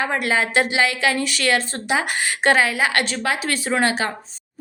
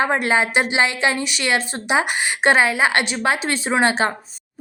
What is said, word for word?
आवडला तर लाईक आणि शेअर सुद्धा करायला अजिबात विसरू नका.